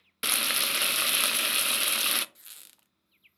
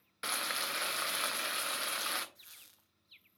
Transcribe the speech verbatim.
(no speech)